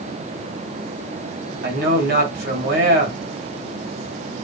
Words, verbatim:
I know not from where.